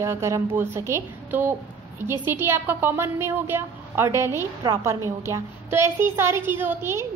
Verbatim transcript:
अगर हम बोल सके तो ये सिटी आपका कॉमन में हो गया और दिल्ली प्रॉपर में हो गया। तो ऐसी सारी चीज़ें होती हैं